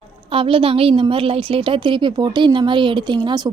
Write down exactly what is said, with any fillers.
அவ்வளோதாங்க. இந்த மாதிரி லைட் லைட்டாக திருப்பி போட்டு இந்த மாதிரி எடுத்திங்கன்னா சூப்பர்.